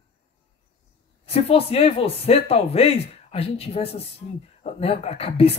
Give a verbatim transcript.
Se fosse eu e você, talvez, a gente tivesse assim, né, a cabeça